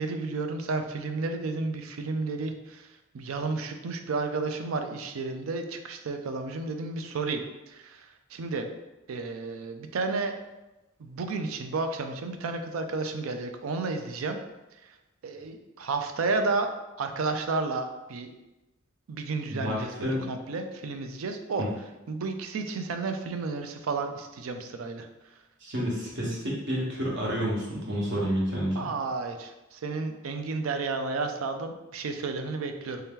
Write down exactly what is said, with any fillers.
biliyorum. Sen filmleri dedin. Bir filmleri yalamış yutmuş bir arkadaşım var iş yerinde. Çıkışta yakalamışım. Dedim bir sorayım. Şimdi ee, bir tane bugün için, bu akşam için bir tane kız arkadaşım gelecek. Onunla izleyeceğim. E, haftaya da arkadaşlarla bir bir gün düzenleyeceğiz böyle Maalesef. komple. Film izleyeceğiz. Hı. O. Bu ikisi için senden film önerisi falan isteyeceğim sırayla. Şimdi spesifik bir tür arıyor musun? Onu sorayım ilk önce. Hayır. Senin Engin Derya'ya saldım. Bir şey söylemeni bekliyorum.